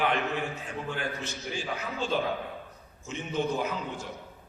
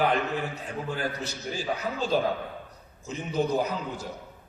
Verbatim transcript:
알고 있는 대부분의 도시들이 다 항구더라고요. 구린도도 항구죠.